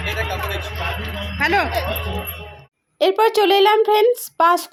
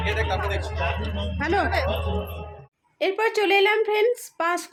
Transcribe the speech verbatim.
hello, এরপর চলে এলাম ফ্রেন্ডস পাস